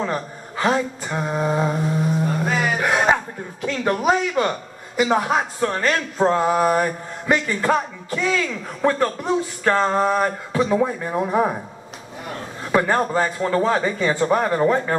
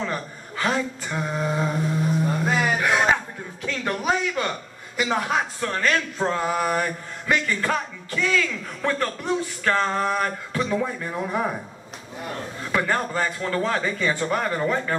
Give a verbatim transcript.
High time. Africans came to labor in the hot sun and fry, making cotton king with the blue sky, putting the white man on high. But now blacks wonder why they can't survive in a white man.